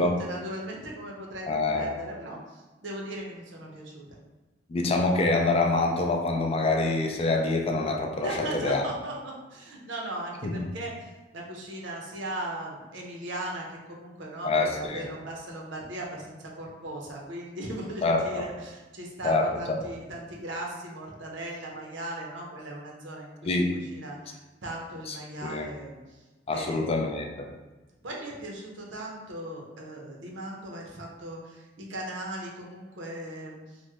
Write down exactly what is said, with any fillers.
E naturalmente come potrai Eh, comprendere, però devo dire che mi sono piaciute. diciamo che andare a Mantova quando magari sei a dieta non è proprio la scelta ideale. No, no, anche perché la cucina sia emiliana che comunque, no, Eh della sì, della bassa Lombardia è abbastanza corposa, quindi voglio dire certo, ci stanno certo, tanti certo. tanti grassi, mortadella, maiale, no, quella è una zona in cui si Sì, cucina tanto il sì, maiale. ehm assolutamente. Poi mi è piaciuto tanto, uhm, di Mantova il fatto i canali comunque